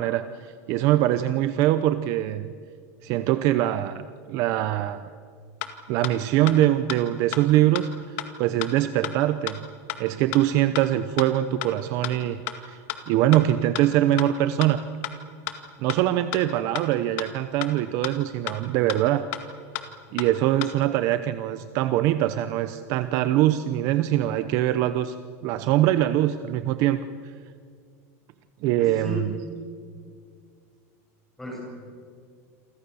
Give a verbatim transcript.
manera. Y eso me parece muy feo porque siento que la, la, la misión de, de, de esos libros pues es despertarte, es que tú sientas el fuego en tu corazón y, y bueno, que intentes ser mejor persona. No solamente de palabra y allá cantando y todo eso, sino de verdad. Y eso es una tarea que no es tan bonita, o sea, no es tanta luz ni eso, sino hay que ver las dos, la sombra y la luz al mismo tiempo. Eh, sí. Pues,